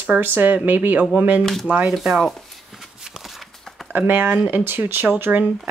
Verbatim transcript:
versa. Maybe a woman lied about a man and two children